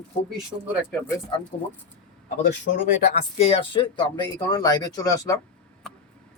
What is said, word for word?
খুবই সুন্দর একটা ড্রেস, আনকমন। আমাদের শোরুমে এটা আজকেই আসছে, তো আমরা এই কারণে লাইভে চলে আসলাম।